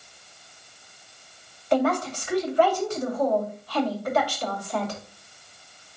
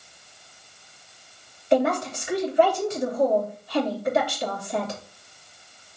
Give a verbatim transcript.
"They must have scooted right into the hole," Henny, the Dutch doll, said.